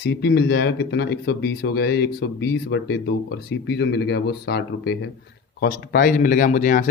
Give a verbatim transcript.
C P मिल जाएगा कितना, एक सौ बीस हो गया है, एक सौ बीस बटे दो, और सी पी जो मिल गया वो साठ रुपये है। कॉस्ट प्राइस मिल गया मुझे यहाँ से